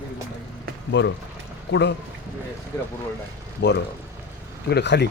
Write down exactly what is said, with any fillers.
बरं कुठं? बरं तिकडे खाली